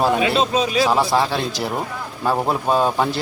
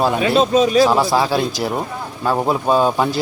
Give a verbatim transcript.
వాళ్ళండి చాలా సహకరించారు. నాకు ఒకరు పని